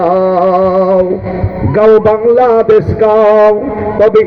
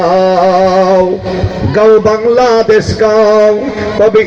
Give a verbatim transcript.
গাও বাংলাদেশ গাও, তবে